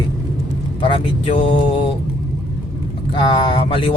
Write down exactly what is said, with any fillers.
para medyo uh, maliwanag